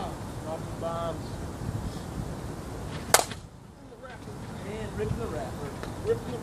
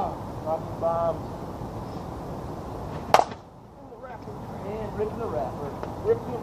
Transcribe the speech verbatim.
Dropping bombs. And ripping the wrapper. Ripping the